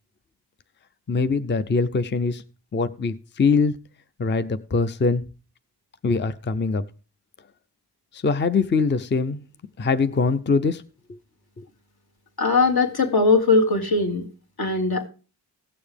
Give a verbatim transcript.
Maybe the real question is what we feel right the person we are coming up. So have you feel the same? Have you gone through this? Uh, that's a powerful question. And